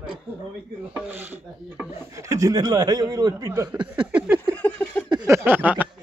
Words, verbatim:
जिन्हें लाया वो भी रोज पीता